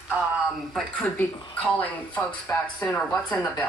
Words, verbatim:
um, but could be calling folks back sooner. What's in the bill?